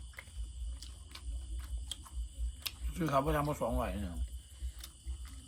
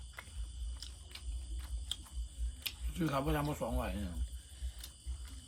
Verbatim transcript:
คือเขาไปทำมาสองไหวเนี่ย